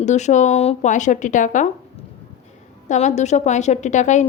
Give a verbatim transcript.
দুশো পঁয়ষট্টি টাকা। তো আমার দুশো পঁয়ষট্টি টাকাই